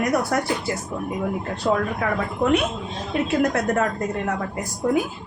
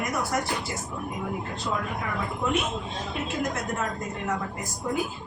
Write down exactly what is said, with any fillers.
అనేది ఒకసారి చెక్ చేసుకోండి. ఇవ్వండి ఇక్కడ షోల్డర్ కాడ పట్టుకొని ఇక్కడ కింద పెద్ద డాట్ దగ్గర ఇలా పట్టేసుకొని